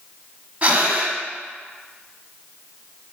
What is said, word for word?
(no speech)